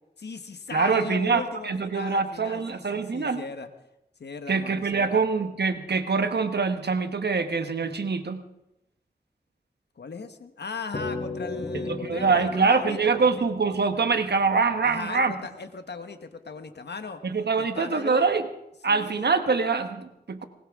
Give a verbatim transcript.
Sí, sí Claro, al sale, el final, último el Tokyo final, el Draft sale, final, sí, sale sí, al sí, sí final. era, sí era, Que, que hermano, sí pelea era. con, que, que corre contra el chamito que, que enseñó el chinito. ¿Cuál es ese? Ajá, contra El el, Tokyo contra el, el Drive, claro, que él protagonista, llega con su, con su auto americano. Ram, ram, ajá, el, ram. prota- el protagonista, el protagonista, mano, El el protagonista de pana Tokyo de, Drive, al sí, final pelea.